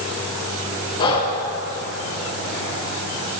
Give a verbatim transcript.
(no speech)